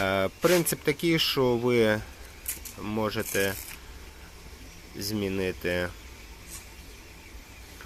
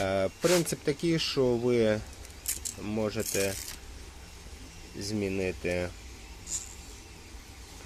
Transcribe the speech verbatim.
Принцип такий, що ви можете змінити